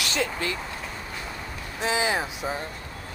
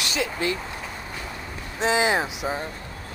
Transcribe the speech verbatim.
Shit, B. Damn, son.